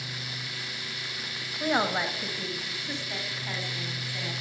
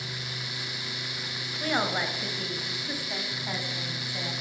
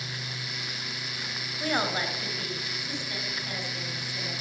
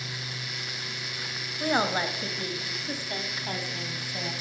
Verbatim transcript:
We all like to be the best cousin.